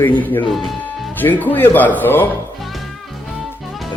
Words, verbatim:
której nikt nie lubi. Dziękuję bardzo.